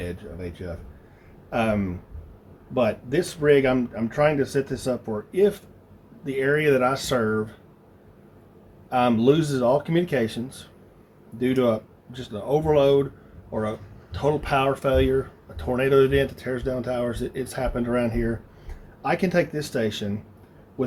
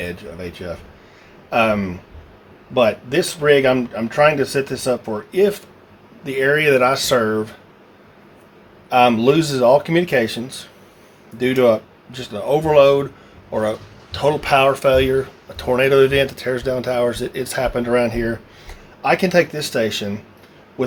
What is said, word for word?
edge of H F. Um, but this rig, I'm, I'm trying to set this up for if the area that I serve um, loses all communications due to a, just an overload or a total power failure, a tornado event that tears down towers. It, it's happened around here. I can take this station